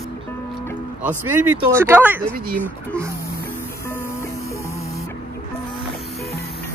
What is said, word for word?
A svěď mi to, lebo nevidím.